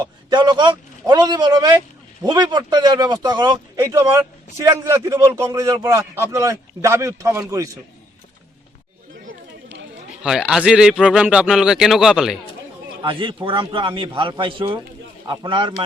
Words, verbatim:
তেওঁলোকক অনতিপলমে ভূমি পট্টা দিয়াৰ ব্যৱস্থা কৰক। এইটো আমাৰ চিৰাং জিলা তৃণমূল কংগ্ৰেছৰ পৰা আপোনালৈ দাবী উত্থাপন কৰিছোঁ। হয়, আজিৰ এই প্ৰগ্ৰামটো আপোনালোকে কেনেকুৱা পালে? আজিৰ প্ৰগ্ৰামটো আমি ভাল পাইছোঁ। আপোনাৰ